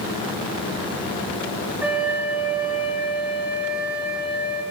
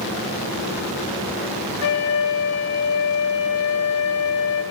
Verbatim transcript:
(no speech)